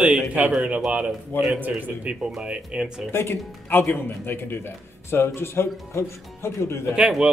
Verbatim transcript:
They covered a lot of answers that people might answer. They can. I'll give them in. They can do that. So just hope hope hope you'll do that. Okay. Well.